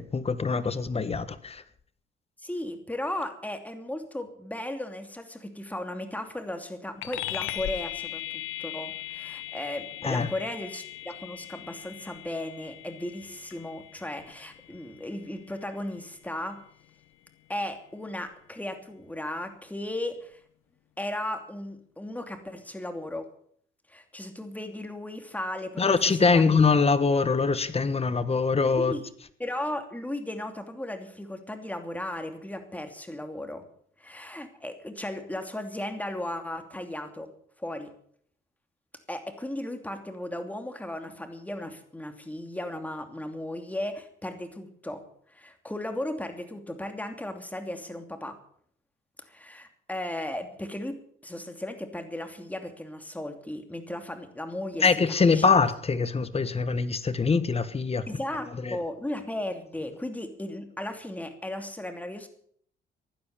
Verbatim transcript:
comunque pure una cosa sbagliata. Sì, però è, è molto bello nel senso che ti fa una metafora della società, poi la Corea soprattutto, eh, la Eh, Corea del Sud la conosco abbastanza bene, è verissimo, cioè mm, il, il protagonista è una creatura che era un- uno che ha perso il lavoro. Cioè se tu vedi lui fa le loro ci pubblicità. tengono al lavoro, loro ci tengono al lavoro. Sì, però lui denota proprio la difficoltà di lavorare, perché lui ha perso il lavoro. E, cioè, la sua azienda lo ha tagliato fuori. E, e quindi lui parte proprio da uomo che aveva una famiglia, una, una figlia, una, ma- una moglie, perde tutto. Col lavoro perde tutto, perde anche la possibilità di essere un papà. Eh, perché lui sostanzialmente perde la figlia perché non ha soldi, mentre la, fami- la moglie Eh, si che se ne capisce. parte, che se non sbaglio se ne va negli Stati Uniti, la figlia con il padre. Esatto, lui la perde, quindi il- alla fine è la storia meravigliosa